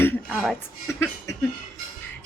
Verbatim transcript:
आवाज